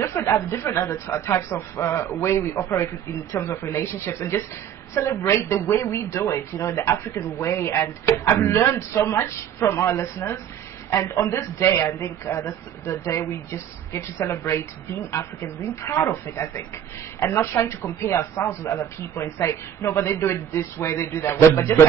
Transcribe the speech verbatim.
different other different other t types of uh, way we operate in terms of relationships, and just celebrate the way we do it, you know, the African way. And I've mm. learned so much from our listeners. And on this day, I think uh, that's the day we just get to celebrate being African, being proud of it, I think, and not trying to compare ourselves with other people and say, no, but they do it this way, they do that way. But, but just but